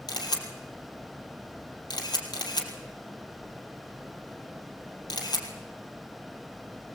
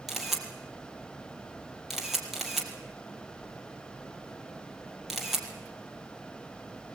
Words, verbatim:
(no speech)